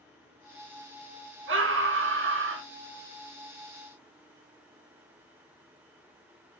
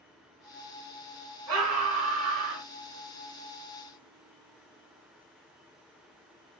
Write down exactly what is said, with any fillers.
(no speech)